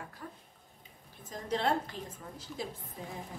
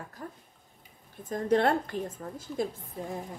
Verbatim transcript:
هكا حيت غندير غير المقياس، ما غاديش ندير بزاف.